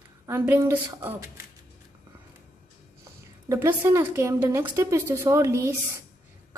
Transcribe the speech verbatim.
and bring this up. The plus sign has came. The next step is to solve these